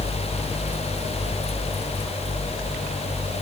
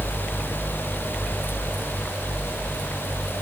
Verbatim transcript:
(no speech)